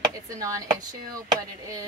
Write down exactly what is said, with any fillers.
it's a non-issue, but it is